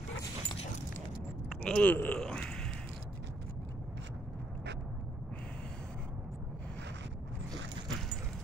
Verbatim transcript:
Ugh.